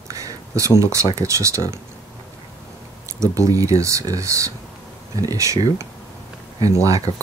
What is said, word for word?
This one looks like it's just a, the bleed is, is an issue, and lack of